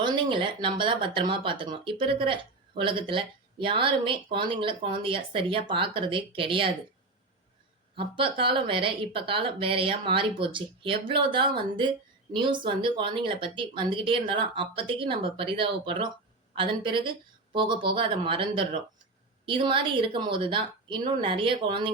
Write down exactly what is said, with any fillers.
குழந்தைங்களை நம்ம தான் பத்திரமா பார்த்துக்கணும். இப்போ இருக்கிற உலகத்தில் யாருமே குழந்தைங்கள குழந்தைய சரியாக பார்க்கறதே கிடையாது. அப்போ காலம் வேற, இப்போ காலம் வேறையா மாறி போச்சு. எவ்வளோதான் வந்து நியூஸ் வந்து குழந்தைங்கள பற்றி வந்துக்கிட்டே இருந்தாலும் அப்போதைக்கு நம்ம பரிதாபப்படுறோம். அதன் பிறகு போக போக அதை மறந்துடுறோம். இது மாதிரி இருக்கும் போது தான் இன்னும் நிறைய குழந்தைங்க